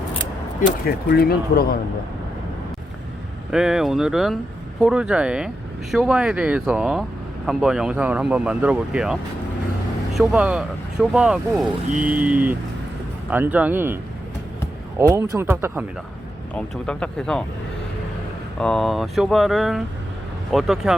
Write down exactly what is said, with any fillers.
이렇게 돌리면 돌아가는 거야. 네, 오늘은 포르자의 쇼바에 대해서 한번 영상을 한번 만들어 볼게요. 쇼바, 쇼바하고 이 안장이 엄청 딱딱합니다. 엄청 딱딱해서 어, 쇼바를 어떻게 하면